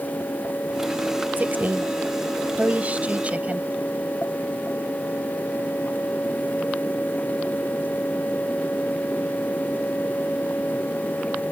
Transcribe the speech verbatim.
sixteen. Polish stewed chicken.